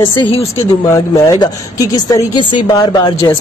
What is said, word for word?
ऐसे ही उसके दिमाग में आएगा कि किस तरीके से बार बार जैस्मिन